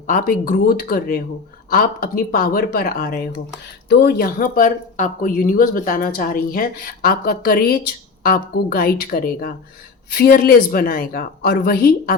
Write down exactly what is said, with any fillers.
आप एक ग्रोथ कर रहे हो, आप अपनी पावर पर आ रहे हो। तो यहाँ पर आपको यूनिवर्स बताना चाह रही हैं, आपका करेज आपको गाइड करेगा, फियरलेस बनाएगा और वही